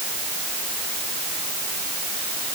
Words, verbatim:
(no speech)